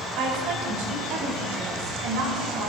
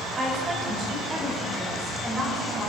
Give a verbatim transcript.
I expected to do everything to us and not to talk